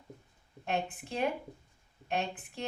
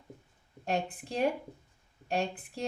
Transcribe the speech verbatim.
x के x के